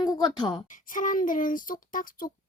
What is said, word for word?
한국어 더. 사람들은 쏙닥 쏙